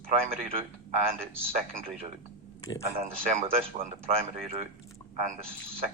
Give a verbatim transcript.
primary route and its secondary route. Yeah. And then the same with this one, the primary route and the sec